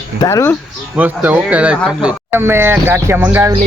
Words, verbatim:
તારું મસ્ત okay complete. અમે ગાંઠિયા મંગાવી